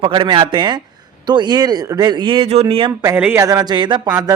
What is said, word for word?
पकड़ में आते हैं। तो ये ये जो नियम पहले ही आ जाना चाहिए था, पाँच दस